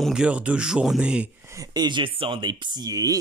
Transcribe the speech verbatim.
longueur de journée. Et je sens des pieds.